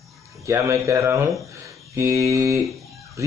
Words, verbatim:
क्या मैं कह रहा हूँ कि